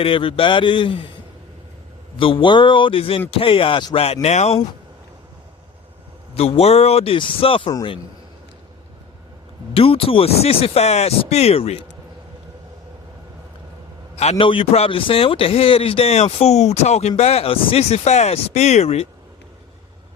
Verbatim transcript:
Everybody, the world is in chaos right now. The world is suffering due to a sissified spirit. I know you're probably saying, what the hell is damn fool talking about? A sissified spirit?